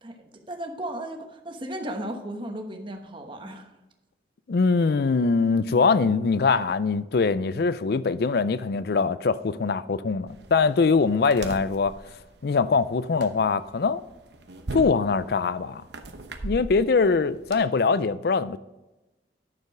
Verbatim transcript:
大大家逛，大家逛，那随便找条胡同都不一定好玩儿。嗯，主要你你看啊，你对你是属于北京人，你肯定知道这胡同那胡同的。但对于我们外地人来说，你想逛胡同的话，可能就往那儿扎吧，因为别地儿咱也不了解，不知道怎么